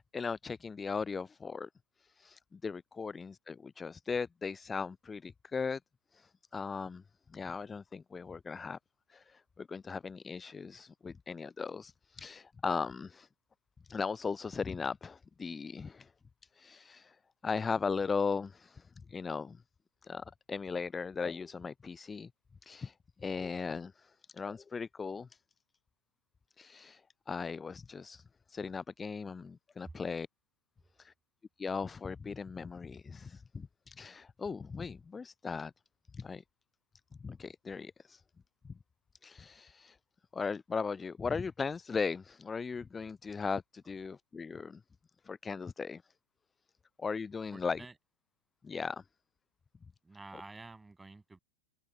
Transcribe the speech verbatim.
and now checking the audio for the recordings that we just did. They sound pretty good. Um, yeah, I don't think we we're gonna have we're going to have any issues with any of those. Um, and I was also setting up the. I have a little, you know, uh, emulator that I use on my P C, and it runs pretty cool. I was just setting up a game. I'm gonna play Yu-Gi-Oh! Forbidden Memories. Oh, wait, where's that? I okay, there he is. What are, what about you? What are your plans today? What are you going to have to do for your for Candles Day? Or are you doing For like today, yeah? now I am going to